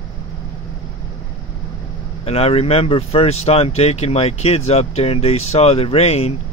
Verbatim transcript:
And I remember first time taking my kids up there and they saw the rain.